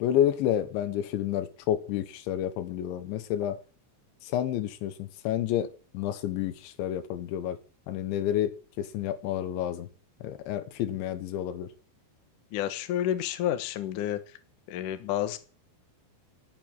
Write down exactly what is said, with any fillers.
Böylelikle bence filmler çok büyük işler yapabiliyorlar. Mesela sen ne düşünüyorsun? Sence nasıl büyük işler yapabiliyorlar? Hani neleri kesin yapmaları lazım? E, e, film veya dizi olabilir. Ya şöyle bir şey var şimdi. E, bazı